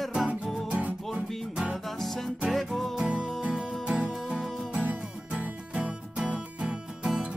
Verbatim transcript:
derramó, por mi maldad se entregó.